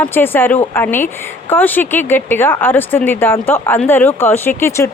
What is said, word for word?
చేశారు అని కౌశిక్కి గట్టిగా అరుస్తుంది. దాంతో అందరూ కౌశిక్కి చుట్టూ